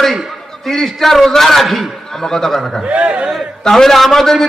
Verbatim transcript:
তিরিশটা রোজা রাখি, আমার কথা কারণ তাহলে আমাদের